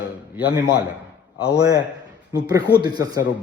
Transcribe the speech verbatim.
Я не маляр, але ну, приходиться це робити.